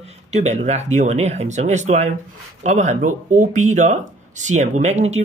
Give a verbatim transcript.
त्यो भ्यालु राखिदियो भने हामीसँग यस्तो आयो अब हाम्रो ओपी र सीएम को म्याग्निट्युड